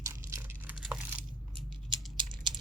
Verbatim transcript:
(no speech)